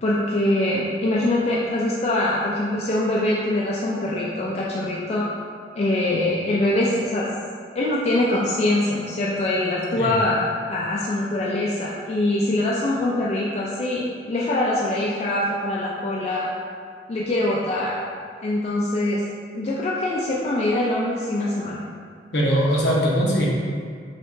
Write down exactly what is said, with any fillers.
Porque imagínate, has visto a, por ejemplo, si a un bebé tú le das un perrito, un cachorrito, eh, el bebé, se- o sea, s- él no tiene conciencia, ¿no es cierto? Él Sí, actúa a, a su naturaleza. Y si le das un, un perrito así, le jala las orejas, le para la cola, le quiere botar. Entonces, yo creo que en cierta medida el hombre sí me hace mal. pero, o sea, ¿tú consideras